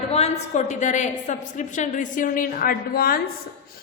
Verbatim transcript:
Advance ಕೊಟ್ಟಿದ್ದಾರೆ. Subscription received in advance